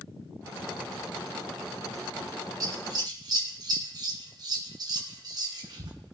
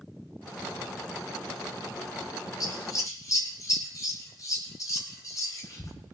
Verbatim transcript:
(no speech)